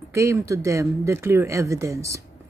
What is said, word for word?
came to them the clear evidence